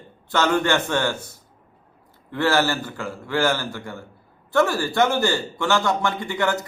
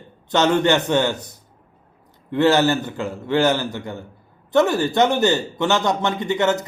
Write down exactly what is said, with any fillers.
चालू दे असंच, वेळ आल्यानंतर कळलं, वेळ आल्यानंतर कळलं, चालू दे चालू दे, कोणाचा अपमान किती करायचं